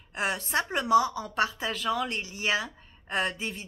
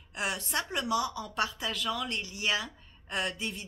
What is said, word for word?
euh, simplement en partageant les liens euh, des vidéos.